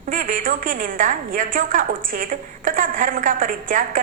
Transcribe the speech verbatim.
वे वेदों की निंदा, यज्ञों का उच्छेद तथा धर्म का परित्याग